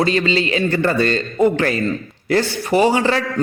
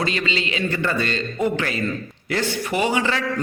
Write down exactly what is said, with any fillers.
முடியவில்லை என்கின்றது Ukraine. S நானூறு